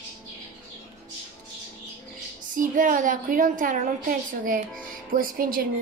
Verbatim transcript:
Sì, però da qui lontano non penso che puoi spingermi